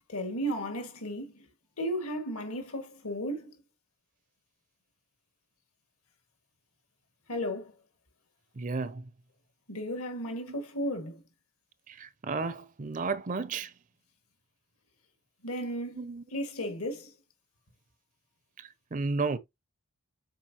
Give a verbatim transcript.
Tell me honestly, do you have money for food? Hello, Yeah, do you have money for food? uh, not much. Then please take this. No,